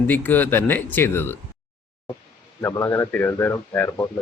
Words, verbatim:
ഇന്ത്യക്ക് തന്നെ ചെയ്തത്. നമ്മളങ്ങനെ തിരുവനന്തപുരം എയർപോർട്ടിൽ